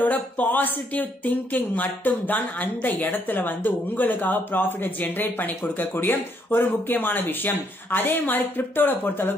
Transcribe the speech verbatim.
Positive thinking மட்டும் தான் அந்த இடத்துல வந்து உங்களுக்காக ப்ராஃபிட்டை ஜெனரேட் பண்ணி கொடுக்கக்கூடிய ஒரு முக்கியமான விஷயம். அதே மாதிரி கிரிப்டோல பொறுத்தளவு